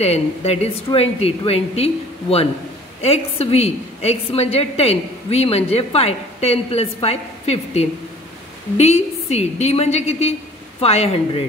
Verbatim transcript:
ten, that is twenty, twenty-one. X V, X म्हणजे ten, V म्हणजे five, ten plus five, fifteen. D C, D म्हणजे किती? five hundred.